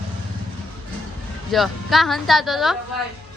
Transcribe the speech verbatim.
જો કા હંતાતો તો